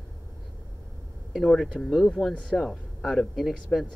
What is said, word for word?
In order to move oneself out of inexpensive